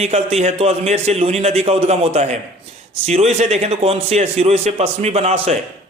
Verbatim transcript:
निकलती है तो अजमेर से लूनी नदी का उद्गम होता है। सिरोही से देखें तो कौन सी है, सिरोही से पश्चिमी बनास है,